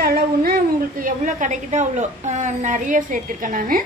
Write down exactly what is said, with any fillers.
அளவுன்னு உங்களுக்கு எவ்வளவு கிடைக்குதோ அவ்வளோ நிறைய சேர்த்திருக்கேன் நான்.